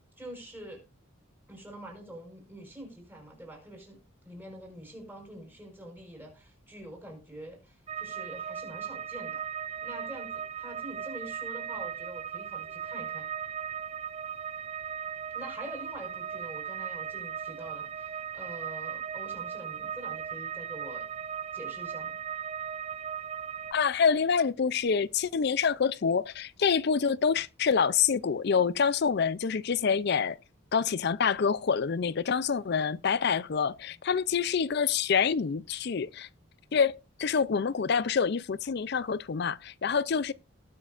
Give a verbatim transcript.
就是你说的嘛，那种女性题材嘛，对吧？特别是里面那个女性帮助女性这种利益的剧，我感觉就是还是蛮少见的。那这样子，他听你这么一说的话，我觉得我可以考虑去看一看。那还有另外一部剧呢，我刚才我记得你提到了，呃，我想不起来名字了，你可以再给我解释一下吗？啊，还有另外一部是《清明上河图》，这一部就都是老戏骨，有张颂文，就是之前演高启强大哥火了的那个张颂文、白百合，他们其实是一个悬疑剧，是就是我们古代不是有一幅《清明上河图》嘛，然后就是